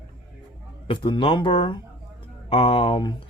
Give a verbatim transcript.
if the number um,